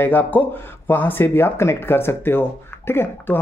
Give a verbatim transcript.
आपको वहां से भी आप कनेक्ट कर सकते हो। ठीक है, तो